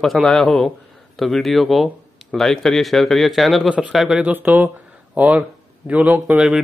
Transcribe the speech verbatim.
पसंद आया हो तो वीडियो को लाइक करिए, शेयर करिए, चैनल को सब्सक्राइब करिए दोस्तों। और जो लोग मेरे वीडियो